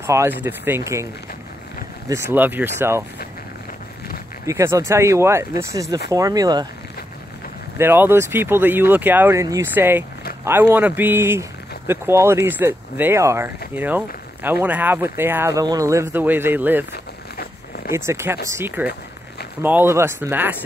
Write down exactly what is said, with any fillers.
positive thinking, this love yourself. Because I'll tell you what, this is the formula that all those people that you look out and you say, I want to be the qualities that they are, you know? I want to have what they have. I want to live the way they live. It's a kept secret from all of us, the masses.